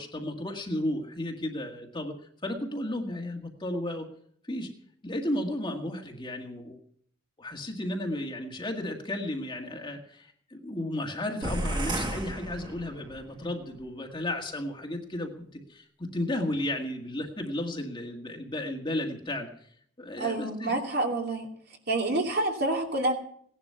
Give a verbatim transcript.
طب ما تروحش يروح، هي كده طب فأنا كنت أقول لهم: "يا عيال بطّلوا بقى." ما فيش، لقيت الموضوع م مُحرِج يعني و وحسّيت إن أنا م يعني مش قادر أتكلّم يعني أ ومش عارف أعبّر عن نَفْسي، أي حاجة عايز أقولها ب ب باتردّد وباتلعثم وحاجات كده، وكنت كنت مدهول يعني بال باللفظ ال الب الب البلدي بتاعنا. آآ بس أيوه، معاك حق والله، يعني ليك حق بصراحة كنا